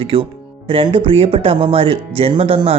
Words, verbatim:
രണ്ട് പ്രിയപ്പെട്ട അമ്മമാരിൽ ജന്മം തന്ന